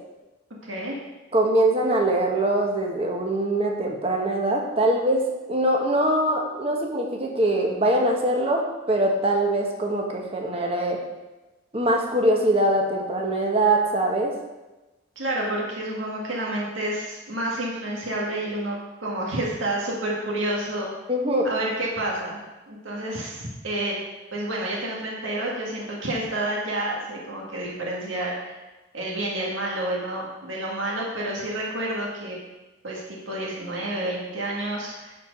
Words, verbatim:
Ok. comienzan a leerlos desde una temprana edad, tal vez no, no, no signifique que vayan a hacerlo, pero tal vez como que genere más curiosidad a temprana edad, ¿sabes? Claro, porque supongo que la mente es más influenciable y uno como que está súper curioso a Ujú. ver qué pasa. Entonces, eh, pues bueno, yo tengo treinta y dos, yo siento que a esta edad ya sé como que diferenciar el bien y el malo, bueno, de lo malo, pero sí recuerdo que pues tipo diecinueve veinte años